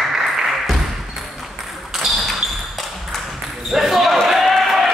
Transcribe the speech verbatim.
Let's go!